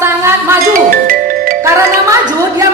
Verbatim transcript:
sangat maju. Karena maju dia